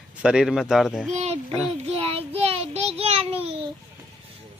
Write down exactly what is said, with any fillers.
शरीर में दर्द है, है ना?